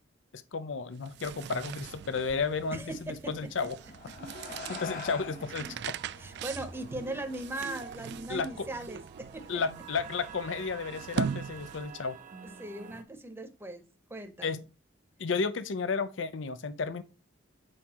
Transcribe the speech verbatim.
Es como, no lo quiero comparar con Cristo, pero debería haber un antes y después del Chavo. Antes del Chavo y después del Chavo. Bueno, y tiene las mismas, las mismas la iniciales. La, la, la comedia debería ser antes y después del Chavo. Sí, un antes y un después. Cuenta. Es, yo digo que el señor era un genio, o sea, en términos